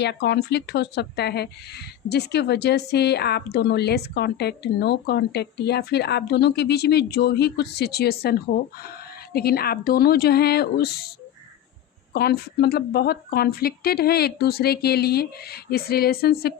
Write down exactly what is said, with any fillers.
या कॉन्फ्लिक्ट हो सकता है, जिसके वजह से आप दोनों लेस कांटेक्ट, नो कांटेक्ट, या फिर आप दोनों के बीच में जो भी कुछ सिचुएशन हो, लेकिन आप दोनों जो हैं उस कॉन्फ मतलब बहुत कॉन्फ्लिक्टेड है एक दूसरे के लिए। इस रिलेशनशिप